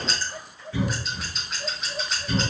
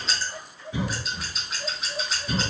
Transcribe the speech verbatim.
(no speech)